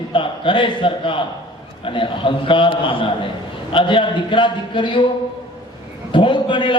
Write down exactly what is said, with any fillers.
ચિંતા કરે સરકાર અને અહંકારમાં ના રહે. આજે આ દીકરા દીકરીઓ ભોગ બનેલા